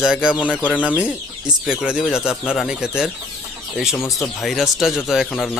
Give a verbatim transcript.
জায়গা মনে করেন আমি স্প্রে করে দিব, যাতে আপনার রানীক্ষেতের এই সমস্ত ভাইরাসটা যত এখন আর